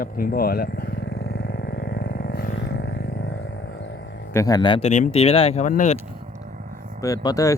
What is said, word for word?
ถึงบ่อแล้วกังหันน้ำตัวนี้มันตีไม่ได้ครับมันเนิดเปิดมอเตอร์